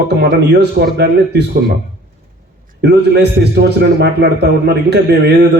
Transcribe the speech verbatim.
ఒక మన నియోజకవర్గాన్ని తీసుకుందాం. ఈరోజు లేస్తే ఇష్టం వచ్చినట్టు మాట్లాడుతూ ఉన్నారు. ఇంకా మేము ఏదేదో